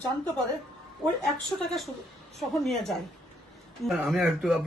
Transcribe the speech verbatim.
জানতে পারে ওই একশো টাকা সহ নিয়ে যায়। আমি একটু